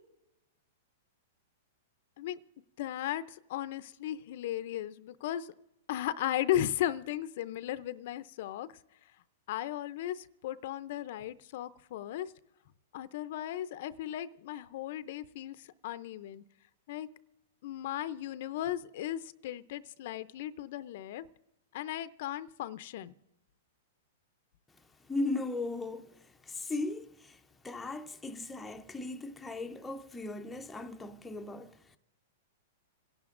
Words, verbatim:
I mean, that's honestly hilarious because I do something similar with my socks. I always put on the right sock first. Otherwise, I feel like my whole day feels uneven. Like my universe is tilted slightly to the left and I can't function. No. See? That's exactly the kind of weirdness I'm talking about.